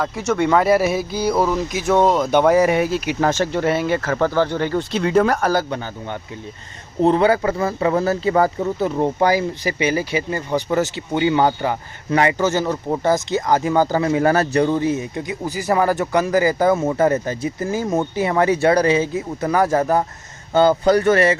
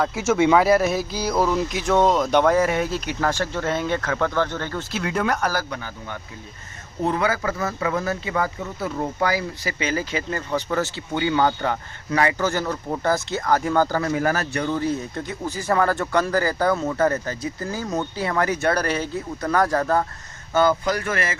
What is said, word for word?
बाकी जो बीमारियां रहेगी और उनकी जो दवाइयाँ रहेगी, कीटनाशक जो रहेंगे, खरपतवार जो रहेगी, उसकी वीडियो मैं अलग बना दूंगा आपके लिए। उर्वरक प्रबंधन की बात करूं तो रोपाई से पहले खेत में फास्फोरस की पूरी मात्रा, नाइट्रोजन और पोटास की आधी मात्रा में मिलाना जरूरी है, क्योंकि उसी से हमारा जो कंद रहता है वो मोटा रहता है। जितनी मोटी हमारी जड़ रहेगी उतना ज़्यादा फल जो रहेगा